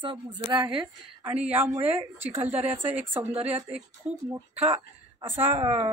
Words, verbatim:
चा मुजरा आहे आणि यामुळे चिखलदऱ्याचं एक सौंदर्यात एक खूप मोठा असा